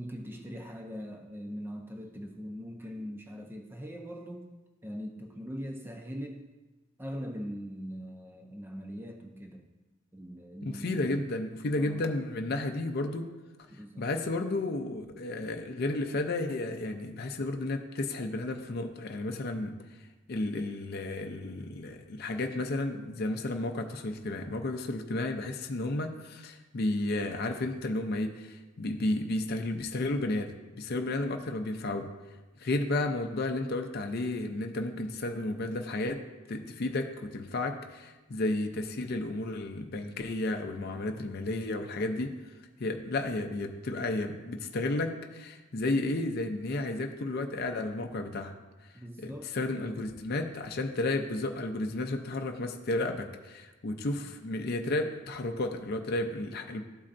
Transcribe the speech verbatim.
ممكن تشتري حاجة من عن طريق التليفون، ممكن مش عارف ايه. فهي برضو يعني التكنولوجيا سهلت اغلب ال- العمليات وكده، ال- مفيدة ال- جدا، مفيدة جدا اه من الناحية دي برضو. بالظبط. بحس برضو آه، غير الإفادة، هي يعني بحس برضو إنها بتسحل البني آدم في نقطة. يعني مثلا ال ال ال الحاجات مثلا زي مثلا مواقع التواصل الاجتماعي، مواقع التواصل الاجتماعي بحس إن هما بي عارف أنت اللي هما إيه، بي بي بيستغلوا بيستغلوا البني آدم، بيستغلوا البني آدم أكتر ما بينفعوه. غير بقى الموضوع اللي أنت قلت عليه إن أنت ممكن تستخدم الموبايل ده في حاجات تفيدك وتنفعك، زي تسهيل الأمور البنكية أو المعاملات المالية والحاجات دي. هي لا هي هي بتبقى هي بتستغلك، زي ايه، زي ان هي عايزاك طول الوقت قاعد على الموقع بتاعها. بالظبط. بتستخدم الجوريزمات عشان تراقب، بالظبط الجوريزمات عشان تحرك مثلا تراقبك وتشوف م- هي تراقب تحركاتك، اللي هو تراقب الح-